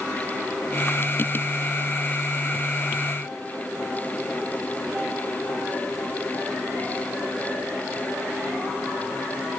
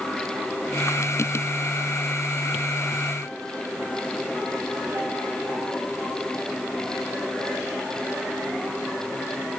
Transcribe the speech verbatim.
(no speech)